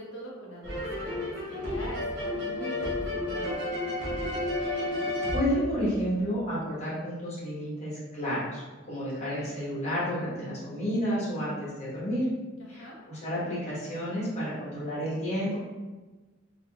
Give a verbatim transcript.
todo con adolescentes que ya están muy Pueden, por ejemplo, acordar juntos límites claros, como dejar el celular durante las comidas o antes de dormir. Ajá. Usar aplicaciones para controlar el tiempo